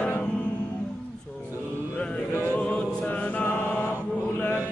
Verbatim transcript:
सूरजोत्सना